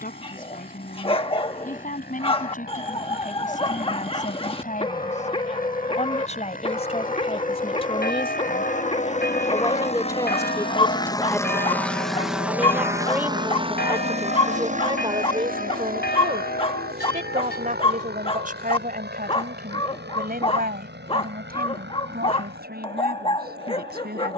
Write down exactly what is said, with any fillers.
doctors back in the day, they found many projected written papers sitting around several tables, on which lay illustrated papers meant to amuse them, awaiting their turns to be admitted to the advocate. I mean, that green-hearted advocate has yet no valid reason for an appeal. She did brighten up a little when Botchkova and Kardinkin were led away, and an attendant brought her three roubles. Vix, who had